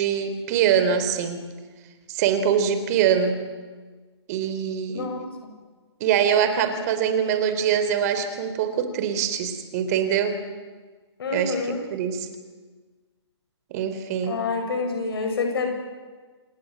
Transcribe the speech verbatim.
de piano, assim, samples de piano. E, Nossa. e aí eu acabo fazendo melodias, eu acho que um pouco tristes, entendeu? Eu acho que é Uhum. por isso. Enfim. Ah, entendi. Aí você quer.